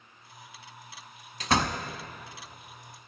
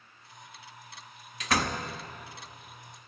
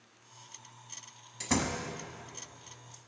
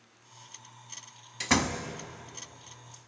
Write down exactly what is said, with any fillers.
(no speech)